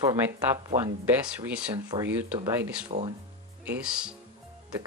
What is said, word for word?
For my top one best reason for you to buy this phone is the